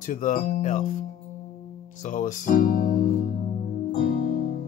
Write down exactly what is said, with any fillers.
to the F. So it's